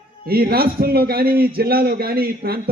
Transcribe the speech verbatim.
ఈ రాష్ట్రంలో కానీ, ఈ జిల్లాలో కానీ, ఈ ప్రాంతం